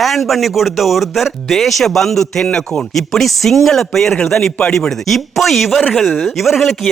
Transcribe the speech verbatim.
Plan பண்ணி கொடுத்த ஒருத்தர் தேசபந்து தென்னகோன். இப்படி சிங்கள பெயர்கள் தான் இப்ப அடிபடுது. இப்போ இவர்கள் இவர்களுக்கு